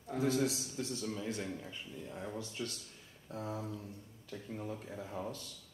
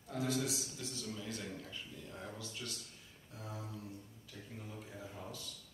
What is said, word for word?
Um, this is this is amazing. Actually, I was just um, taking a look at a house